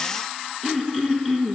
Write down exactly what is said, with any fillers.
(no speech)